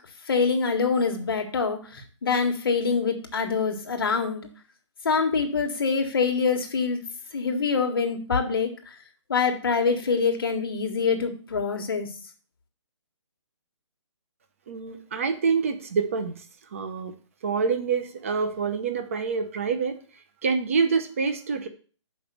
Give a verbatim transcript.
Failing alone is better than failing with others around. Some people say failures feels heavier when public, while private failure can be easier to process. Mm, I think it depends. Uh, falling is uh, falling in a pri- private can give the space to